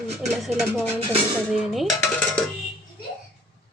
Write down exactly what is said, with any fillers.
ఇలా చాలా బాగుంటుంది కర్రీ అని.